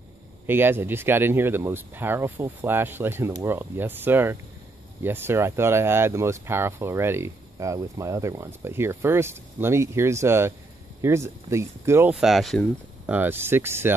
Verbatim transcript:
Hey guys, I just got in here, the most powerful flashlight in the world. Yes sir, yes sir, I thought I had the most powerful already uh, with my other ones. But here, first, let me, here's, uh, here's the good old-fashioned uh, six cell